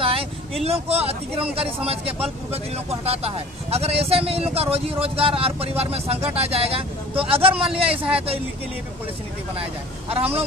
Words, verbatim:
इन लोगों को अतिक्रमणकारी समझ के बलपूर्वक इन लोगों को हटाता है। अगर ऐसे में इन लोगों का रोजी रोजगार और परिवार में संकट आ जाएगा तो अगर मान लिया ऐसा है तो इनके लिए भी पुलिस नीति बनाया जाए। और हम लोग